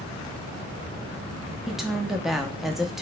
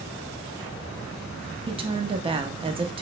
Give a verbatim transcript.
He turned about as if